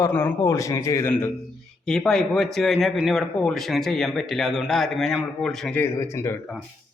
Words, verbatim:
കോർണറും polishing ചെയ്തിട്ടുണ്ട്. ഈ pipe വെച്ച് കഴിഞ്ഞാൽ പിന്നെ ഇവിടെ പോളിഷിങ് ചെയ്യാൻ പറ്റില്ല. അതുകൊണ്ട് ആദ്യമേ നമ്മൾ പോളിഷിങ് ചെയ്ത് വെച്ചിട്ടുണ്ട് കേട്ടോ.